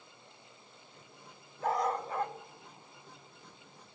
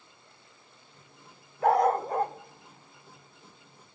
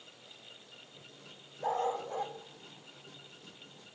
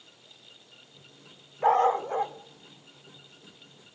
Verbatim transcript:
(no speech)